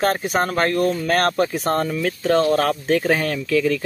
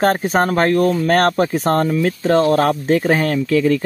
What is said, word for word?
नमस्कार किसान भाइयों, मैं आपका किसान मित्र और आप देख रहे हैं एम के एग्रीकल्चर।